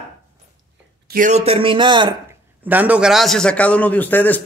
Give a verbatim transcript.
quiero terminar dando gracias a cada uno de ustedes